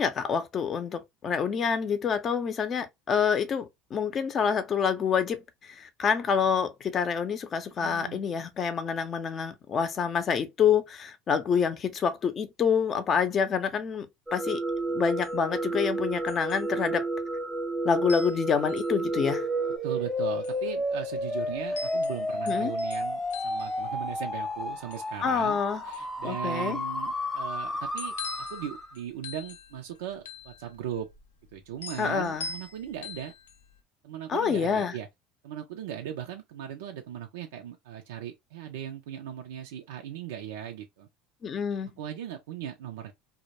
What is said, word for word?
Nggak Kak, waktu untuk reunian gitu atau misalnya, eee, itu mungkin salah satu lagu wajib, kan kalau kita reuni suka-suka ini ya, kayak mengenang-menengang wasa masa itu, lagu yang hits waktu itu, apa aja, karena kan pasti banyak banget juga yang punya kenangan terhadap lagu-lagu di zaman itu gitu ya. Betul betul, tapi, eee, sejujurnya aku belum pernah Mhm. reunian sama teman-teman S M P aku sampai sekarang, Oh, dan, oke. eee, tapi aku diu diundang masuk ke WhatsApp grup gitu, cuman Heeh. temen aku ini nggak ada, temen aku ini Oh nggak ada iya? iya, temen aku tuh nggak ada, bahkan kemarin tuh ada temen aku yang kayak, eee, cari, "Eh ada yang punya nomornya si A ini nggak ya?" Gitu. Mhm. Aku aja nggak punya nomor